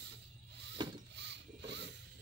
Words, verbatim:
(no speech)